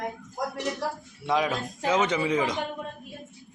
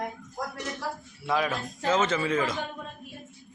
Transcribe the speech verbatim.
ના રેડો કેવું જમી લ્યો